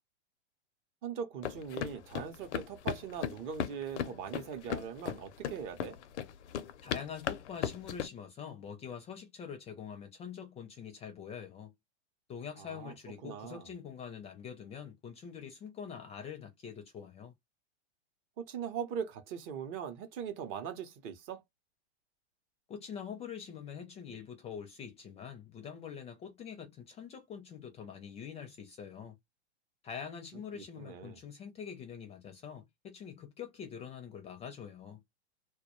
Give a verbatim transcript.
현적 곤충이 자연스럽게 텃밭이나 농경지에 더 많이 살게 하려면 어떻게 해야 돼? 다양한 꽃과 식물을 심어서 먹이와 서식처를 제공하면 천적 곤충이 잘 모여요. 농약 사용을 아, 줄이고 그렇구나. 구석진 공간을 남겨두면 곤충들이 숨거나 알을 낳기에도 좋아요. 꽃이나 허브를 같이 심으면 해충이 더 많아질 수도 있어? 꽃이나 허브를 심으면 해충이 일부 더 올 수 있지만 무당벌레나 꽃등에 같은 천적 곤충도 더 많이 유인할 수 있어요. 다양한 그럴 식물을 수도 심으면 있겠네. 곤충 생태계 균형이 맞아서 해충이 급격히 늘어나는 걸 막아줘요.